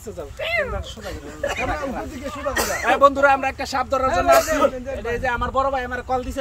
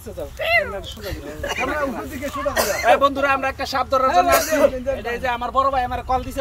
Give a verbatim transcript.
বন্ধুরা আমরা একটা সাপ ধরার জন্য আসছি। এই যে আমার বড় ভাই আমার কল দিছে।